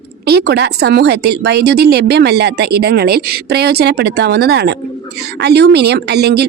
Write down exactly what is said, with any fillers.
ഈ കുട സമൂഹത്തിൽ വൈദ്യുതി ലഭ്യമല്ലാത്ത ഇടങ്ങളിൽ പ്രയോജനപ്പെടുത്താവുന്നതാണ്. അലൂമിനിയം അല്ലെങ്കിൽ